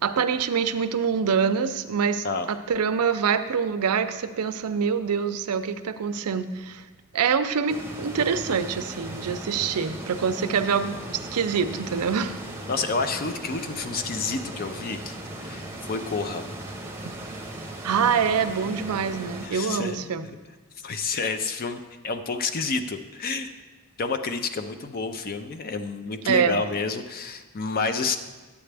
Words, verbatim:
aparentemente muito mundanas, mas a Tá. trama vai pra um lugar que você pensa, meu Deus do céu, o que que tá acontecendo? É um filme interessante, assim, de assistir, pra quando você quer ver algo esquisito, entendeu? Nossa, eu acho que o último filme esquisito que eu vi foi Corra. Ah, é, bom demais, né? Eu amo esse filme. Pois é, esse filme é um pouco esquisito. Tem uma crítica muito boa o filme, é muito legal É, mesmo. Mas